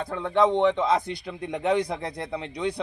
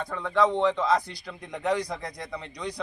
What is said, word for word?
પાછળ લગાવવું હોય તો આ સિસ્ટમથી લગાવી શકે છે. તમે જોઈ શકો